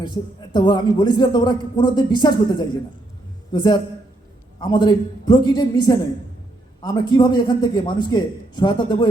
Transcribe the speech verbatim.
তো আমি বলেছিলাম তো ওরা কোনোদিন বিশ্বাস করতে চাইছে না। তো স্যার আমাদের এই প্রকৃতির মিশনে আমরা কীভাবে এখান থেকে মানুষকে সহায়তা দেবো